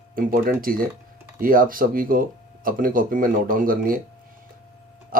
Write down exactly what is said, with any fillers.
Important चीज़ें, ये आप सभी को अपनी कॉपी में नोट डाउन करनी है।